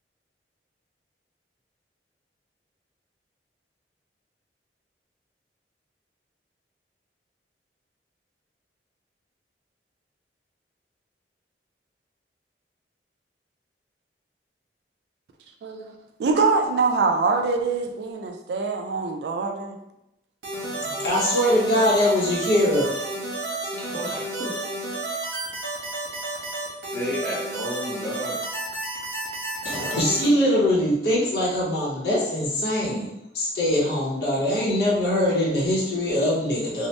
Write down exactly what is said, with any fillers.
You guys know how hard it is being a stay-at-home daughter? I swear to God, that was Yakira. Stay-at-home daughter. She literally thinks like her mama. That's insane. Stay-at-home daughter. I ain't never heard in the history of nigga.